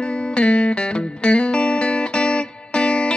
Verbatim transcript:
(no speech)